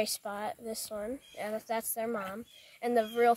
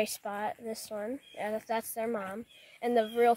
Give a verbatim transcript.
spot, this one, yeah, that's their mom, and the real